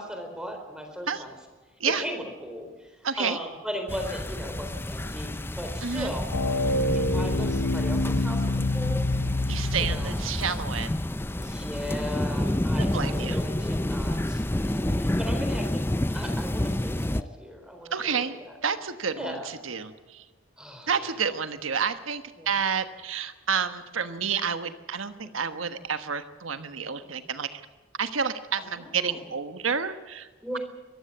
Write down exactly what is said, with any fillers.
that I bought, my first Huh? house, it Yeah. came with a pool, Okay. um, but it wasn't, you know, it wasn't that deep. But Mhm. still, if I live somebody else's house with a pool, You you stay on know, this shallow end. yeah, I I don't blame you. really cannot. But I'm gonna have to. I, I want to face that fear. I want to deal with Okay, that. that's a good one Yeah. to do. That's a good one to do. I think Yeah. that um, for me, I would. I don't think I would ever swim in the ocean again. Like I feel like as I'm getting older, Yeah.